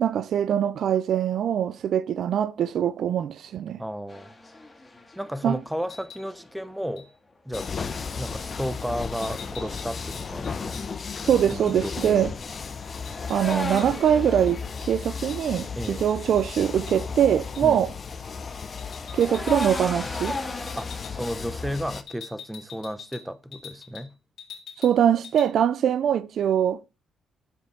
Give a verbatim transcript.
なんか制度の改善をすべきだなってすごく思うんですよね。ああ。なんかそのな川崎の事件も、じゃあ、なんかストーカーが殺したっていうのがそうです、そうです。で、あの、ななかいぐらい警察に事ええ情聴取受けてうん。も、警察が野放し。あ、その女性が警察に相談してたってことですね。相談して、男性も一応